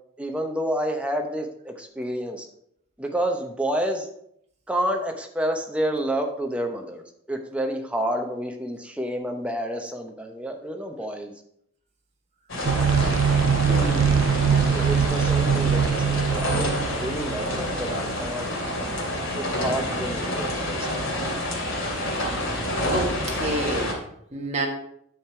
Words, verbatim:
even though I had this experience, because boys can't express their love to their mothers. It's very hard. We feel shame, embarrassed sometimes. Yeah, you know, boys. So it's the same thing with me. I really love them, but I can't. It's hard for me to express. Okay. Now